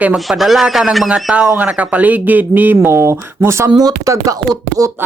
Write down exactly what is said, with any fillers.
kay magpadala ka ng mga tao nga nakapaligid nimo, musamot kag kaut-ut